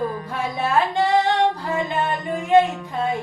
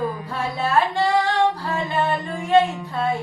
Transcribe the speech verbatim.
ভালা না ভালা লইয়াই থাই